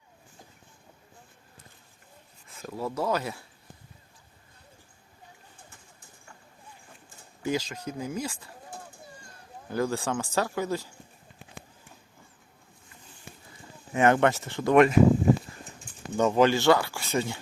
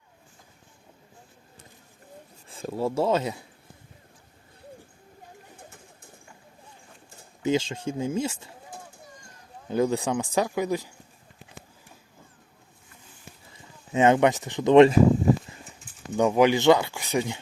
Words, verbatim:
Село Довге. Пішохідний міст. Люди саме з церкви йдуть. Як бачите, що доволі, доволі жарко сьогодні.